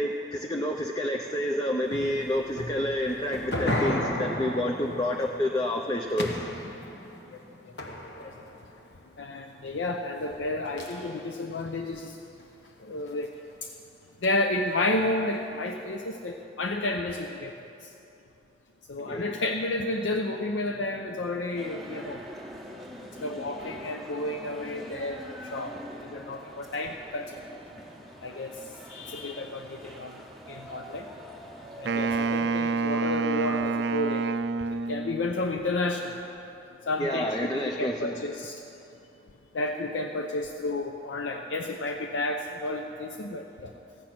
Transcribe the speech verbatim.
physical, no physical exercise or maybe no physical interact with the things that we want to brought up to the offline stores. And yeah, and the, I think the disadvantage is uh, like there in my own like my place is like under ten minutes will play. So under ten minutes with just moving by the time it's already you know instead of walking and going away there from we're talking about time culture. I guess it's a bit advantage in one way. It can be even from international. Some yeah, things international you can purchase that you can purchase through online. Yes, it might be taxed and all these things, but